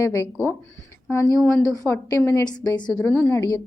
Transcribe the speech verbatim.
ಬೇಕು. ನೀವು ಒಂದು ಫಾರ್ಟಿ ಮಿನಿಟ್ಸ್ ಬೇಯಿಸಿದ್ರೂ ನಡೆಯುತ್ತೆ.